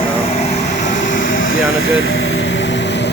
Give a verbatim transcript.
Um, be on a good